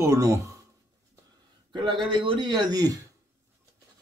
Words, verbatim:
che la categoria di